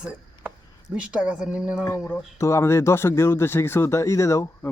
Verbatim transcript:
বিশ টাকা আছে নিম্নে নাম রস। তো আমাদের দর্শকদের উদ্দেশ্যে কিছু ঈদে দাও।